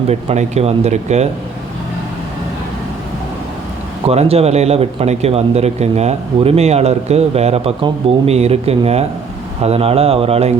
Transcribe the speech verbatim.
விற்பனைக்கு வந்திருக்கு. குறைஞ்ச விலையில் விற்பனைக்கு வந்திருக்குங்க. உரிமையாளருக்கு வேறு பக்கம் பூமி இருக்குங்க. அதனால் அவரால்